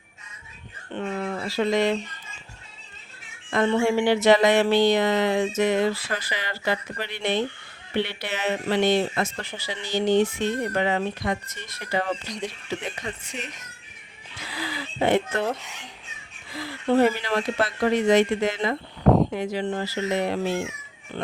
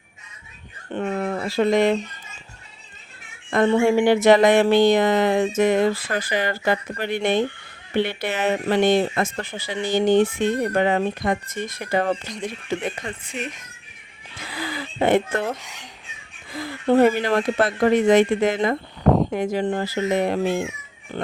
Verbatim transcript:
আসলে আল মুহাইমিনের জ্বালায় আমি যে শসা আর কাটতে পারি নাই, প্লেটে মানে আস্ত শসা নিয়ে নিয়েছি, এবার আমি খাচ্ছি, সেটাও আপনাদের একটু দেখাচ্ছি। এই তো মুহাইমিন আমাকে পাকঘরেই যাইতে দেয় না, এই জন্য আসলে আমি